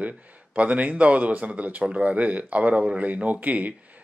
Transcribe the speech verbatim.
பதினைந்தாவது வசனத்துல சொல்றாரு, அவர் அவர்களை நோக்கி,